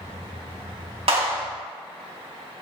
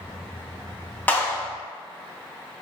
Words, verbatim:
(no speech)